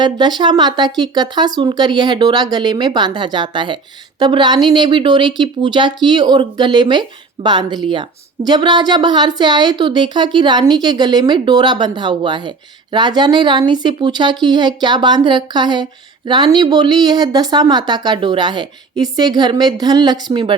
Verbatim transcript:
दशा माता की कथा सुनकर यह डोरा गले में बांधा जाता है। तब रानी ने भी डोरे की पूजा की और गले में बांध लिया। जब राजा बाहर से आए तो देखा कि रानी के गले में डोरा बंधा हुआ है। राजा ने रानी से पूछा कि यह क्या बांध रखा है। रानी बोली, यह दशा माता का डोरा है, इससे घर में धन लक्ष्मी बढ़